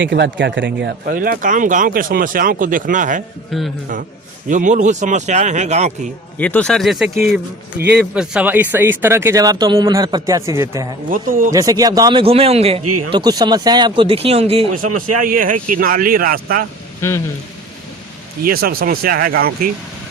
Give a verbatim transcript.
के बाद क्या करेंगे आप? पहला काम गांव के समस्याओं को देखना है। हाँ, जो मूलभूत समस्याएं हैं गांव की। ये तो सर जैसे कि ये इस इस तरह के जवाब तो अमूमन हर प्रत्याशी देते हैं। वो तो जैसे कि आप गांव में घूमे होंगे जी। हाँ। तो कुछ समस्याएं आपको दिखी होंगी। कोई समस्या ये है कि नाली, रास्ता, ये सब समस्या है गाँव की।